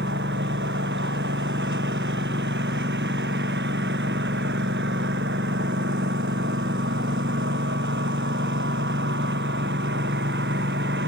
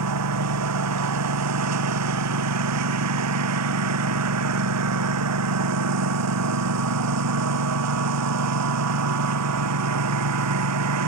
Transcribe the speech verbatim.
(no speech)